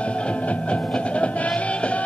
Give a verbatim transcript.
(no speech)